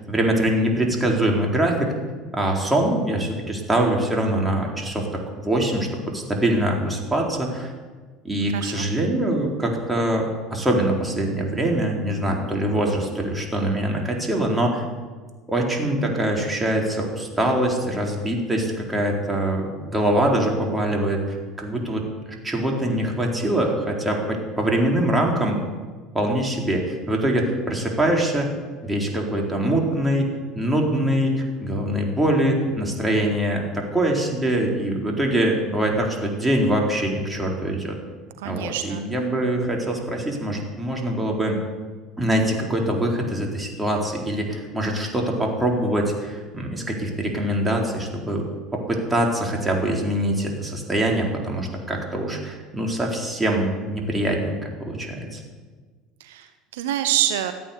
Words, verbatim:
время от времени непредсказуемый график, а сон я все-таки ставлю все равно на часов так восемь, чтобы вот стабильно высыпаться. И, к Хорошо. сожалению, как-то, особенно последнее время, не знаю, то ли возраст, то ли что на меня накатило, но очень такая ощущается усталость, разбитость какая-то, голова даже побаливает, как будто вот чего-то не хватило, хотя по, по временным рамкам вполне себе. И в итоге просыпаешься весь какой-то мутный, нудный, головные боли, настроение такое себе, и в итоге бывает так, что день вообще ни к черту идет. А Вот. Конечно. И я бы хотел спросить, может, можно было бы найти какой-то выход из этой ситуации или, может, что-то попробовать м, из каких-то рекомендаций, чтобы попытаться хотя бы изменить это состояние, потому что как-то уж, ну, совсем неприятненько получается. Ты знаешь, э,